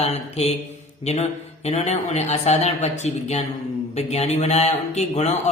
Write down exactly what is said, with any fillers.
थे जिन्हों जिन्होंने उन्हें असाधारण पक्षी विज्ञान विज्ञानी बनाया। उनके गुणों और